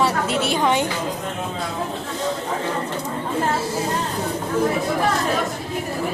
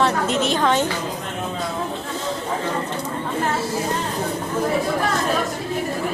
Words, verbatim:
দিদি হয়